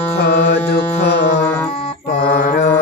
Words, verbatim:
দুঃখ দুঃখ